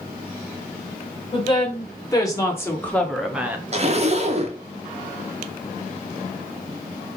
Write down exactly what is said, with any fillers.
But then there's not so clever a man.